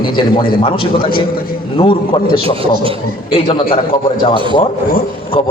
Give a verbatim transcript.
নিজের মনের মানসিকতাকে নূর করতে সক্ষম। এই জন্য তারা কবরে যাওয়ার পর কবর